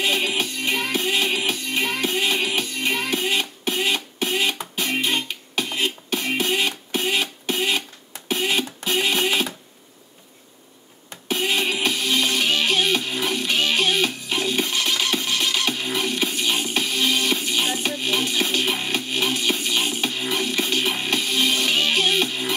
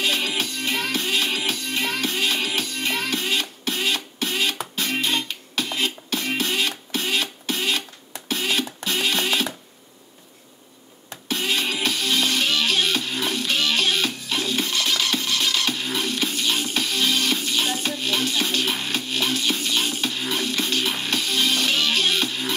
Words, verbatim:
(no speech)